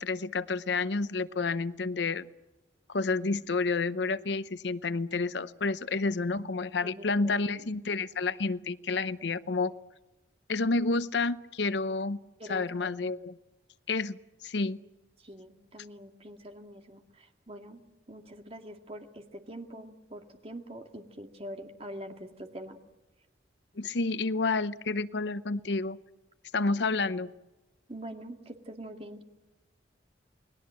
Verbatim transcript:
trece, catorce años le puedan entender cosas de historia o de geografía y se sientan interesados por eso. Es eso, ¿no? Como dejar plantarles interés a la gente y que la gente diga como, eso me gusta, quiero Quiero saber más de eso. Eso, sí. Sí, también pienso lo mismo. Bueno, muchas gracias por este tiempo, por tu tiempo y qué chévere hablar de estos temas. Sí, igual, qué rico hablar contigo. Estamos hablando. Bueno, que estés muy bien.